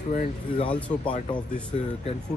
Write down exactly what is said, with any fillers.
Restaurant is also part of this uh, Can Food